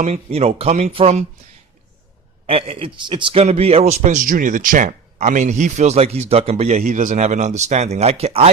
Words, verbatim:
coming, you know, coming from, it's it's gonna be Errol Spence Junior, the champ. I mean, he feels like he's ducking, but yeah, he doesn't have an understanding. I can I